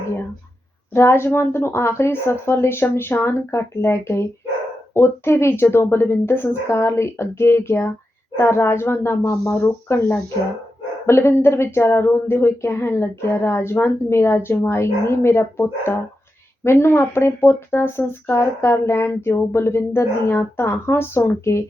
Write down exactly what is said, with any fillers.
ਗਿਆ। ਰਾਜਵੰਤ ਨੂੰ ਆਖਰੀ ਸਫ਼ਰ ਲਈ ਸ਼ਮਸ਼ਾਨ ਘਾਟ ਲੈ ਗਏ। ਉੱਥੇ ਵੀ ਜਦੋਂ ਬਲਵਿੰਦਰ ਸੰਸਕਾਰ ਲਈ ਅੱਗੇ ਗਿਆ ਤਾਂ ਰਾਜਵੰਤ ਦਾ ਮਾਮਾ ਰੋਕਣ ਲੱਗ ਗਿਆ। ਬਲਵਿੰਦਰ ਵਿਚਾਰਾ ਰੋਂਦੇ ਹੋਏ ਕਹਿਣ ਲੱਗਿਆ, ਰਾਜਵੰਤ ਮੇਰਾ ਜਮਾਈ ਨਹੀਂ, ਮੇਰਾ ਪੁੱਤ ਆ, ਮੈਨੂੰ ਆਪਣੇ ਪੁੱਤ ਦਾ ਸੰਸਕਾਰ ਕਰ ਲੈਣ ਦਿਓ। ਬਲਵਿੰਦਰ ਦੀਆਂ ਧਾਹਾਂ ਸੁਣ ਕੇ